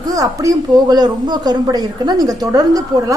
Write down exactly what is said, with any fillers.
அப்படியும் போகல ரொம்ப கரும்படை இருக்குன்னா நீங்க தொடர்ந்து போடலாம்.